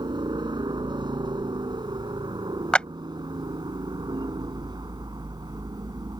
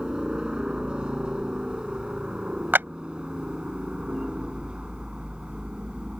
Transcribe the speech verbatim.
(no speech)